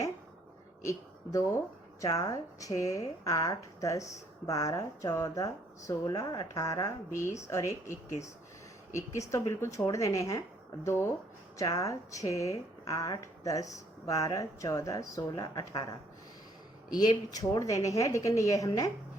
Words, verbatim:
एक दो चार छः आठ दस बारह चौदह सोलह अठारह बीस और एक इक्कीस। इक्कीस तो बिल्कुल छोड़ देने हैं। दो चार छः आठ दस बारह चौदह सोलह अठारह ये छोड़ देने हैं, लेकिन ये हमने